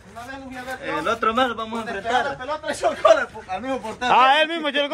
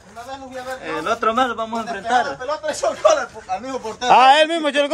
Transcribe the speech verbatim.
En otro más vamos a enfrentar. La pelota le chocó al amigo portero. Ah, él mismo chocó.